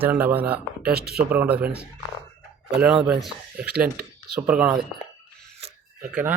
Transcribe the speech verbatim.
తినండి బాగా టేస్ట్ సూపర్గా ఉంటుంది ఫ్రెండ్స్. భలే ఉంది ఫ్రెండ్స్, ఎక్సలెంట్, సూపర్గా ఉన్నది. ఓకేనా.